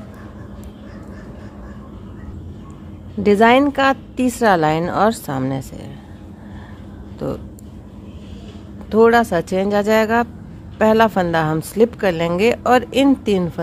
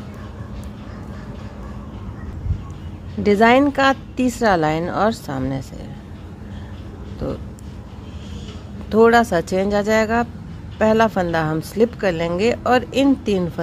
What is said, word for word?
Design का तीसरा line और सामने से तो थोड़ा सा चेंज आ जाएगा। पहला फंदा हम स्लिप कर लेंगे और इन तीन